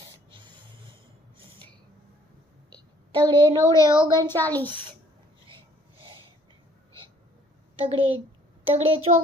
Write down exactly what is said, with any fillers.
તગડે નવડે ઓગણચાલીસ, તગડે તગડે ચો